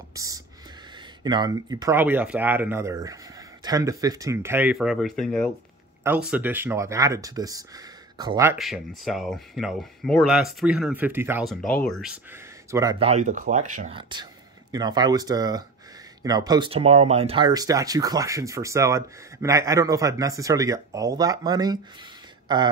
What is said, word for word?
tops. You know, and you probably have to add another ten to fifteen K for everything else additional I've added to this collection. So, you know, more or less three hundred fifty thousand dollars is what I'd value the collection at. You know, if I was to, you know, post tomorrow my entire statue collections for sale, I'd, I mean, I, I don't know if I'd necessarily get all that money. Uh,